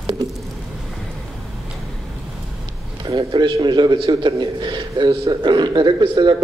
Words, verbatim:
Które ćemy, żeby jutarnje. Rekli ste, dakle,